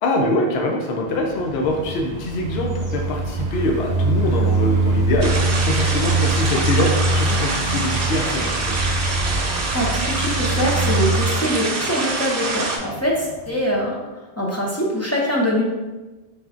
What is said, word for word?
Ah mais ouais, carrément, ça m'intéresse, hein, d'avoir, tu sais, des petits exemples pour faire participer, bah, tout le monde, hein, dans le dans l'idéal, sans forcément casser cet élan, surtout quand tu fais des super présentations. Alors, ce que tu peux faire, c'est de tester le tour de table de clients. En fait, c'est euh, un principe où chacun donne